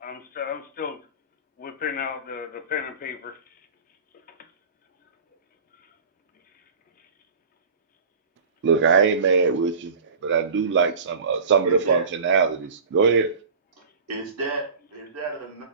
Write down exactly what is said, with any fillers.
I'm still, I'm still whipping out the, the pen and paper. Look, I ain't mad with you, but I do like some, uh, some of the functionalities. Go ahead. Is that, is that a